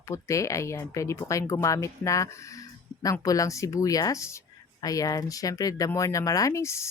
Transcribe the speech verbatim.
puti. Ayan, pwede po kayong gumamit na ng pulang sibuyas. Ayan, syempre the more na maraming